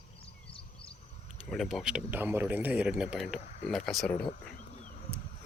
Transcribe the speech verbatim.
ಒಳ್ಳೆ box type ಡಾಂಬರ್ ರೋಡಿಂದ ಎರಡನೇ ಪಾಯಿಂಟು ನಕಾಸ ರೋಡು.